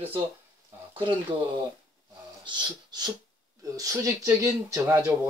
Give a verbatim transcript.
그래서 어, 그런 그 어, 수, 수, 수직적인 정화조